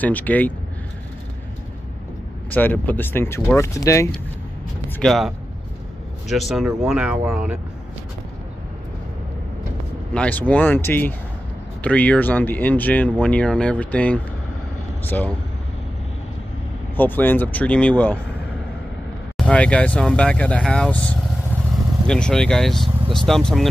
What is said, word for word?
inch gate. Excited to put this thing to work today. It's got just under one hour on it. Nice warranty, three years on the engine, one year on everything. So hopefully ends up treating me well. All right guys, so I'm back at the house. I'm gonna show you guys the stumps I'm gonna